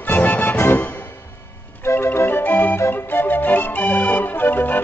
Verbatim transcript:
(no speech)